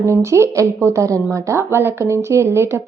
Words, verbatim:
నుంచి వెళ్ళిపోతారనమాట. వాళ్ళు అక్కడి నుంచి వెళ్ళేటప్పుడు